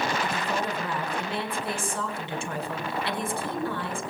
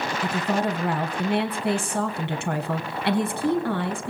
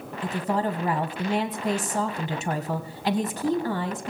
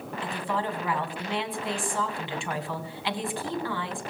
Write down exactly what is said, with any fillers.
At the thought of Ralph, the man's face softened a trifle, and his keen eyes